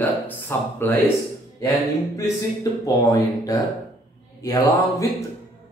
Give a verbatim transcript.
supplies an implicit pointer along with